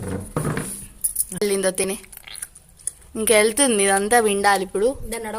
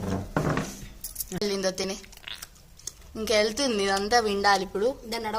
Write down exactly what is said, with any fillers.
తిని ఇంకెళ్తుంది ఇదంతా విండాలి ఇప్పుడు.